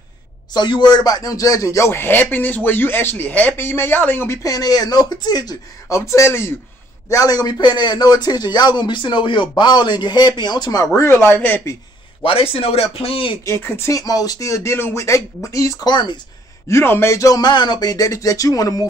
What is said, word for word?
So you worried about them judging your happiness where you actually happy? Man, y'all ain't gonna be paying their ass no attention. I'm telling you. Y'all ain't gonna be paying their ass no attention. Y'all gonna be sitting over here balling and get happy. I'm talking about real life happy. While they sitting over there playing in content mode, still dealing with, they, with these karmics. You done made your mind up and that, that you want to move